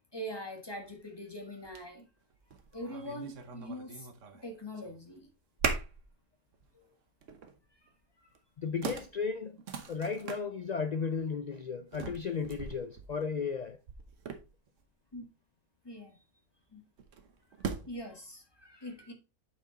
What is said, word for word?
A I, ChatGPT, Gemini, Ah, quindi everyone cerrando Valentín use otra vez. technology. The biggest trend right now is artificial intelligence, artificial intelligence or A I. Yeah. Yes. It, it